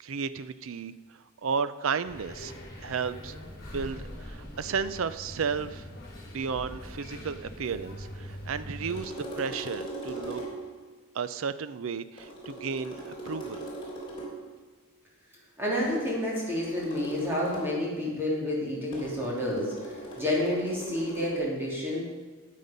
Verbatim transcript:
creativity, or kindness helps build a sense of self beyond physical appearance and reduce the pressure to look a certain way to gain approval. Another thing that stays with me is how many people with eating disorders genuinely see their condition